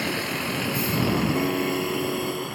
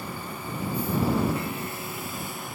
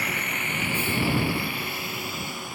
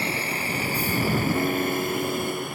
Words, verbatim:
(no speech)